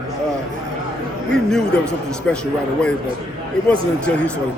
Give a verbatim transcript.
Uh, we knew there was something special right away, but it wasn't until he started